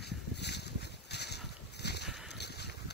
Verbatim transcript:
(no speech)